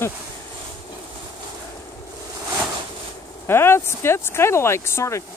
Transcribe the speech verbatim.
That's, that's kind of like sort of